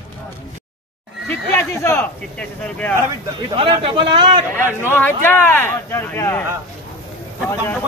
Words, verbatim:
सिक्यासी सौ सिक्यासी सौ रुपया डबल आठ नौ हजार हजार रुपया।